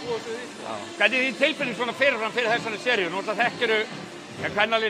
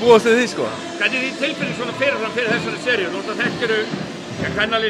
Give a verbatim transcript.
Búast við því sko. Hvernig þið tilfinning svona fyrirfram fyrir þessari seríu? Nú er þetta þekkir kanalinn